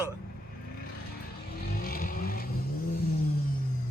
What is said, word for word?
(no speech)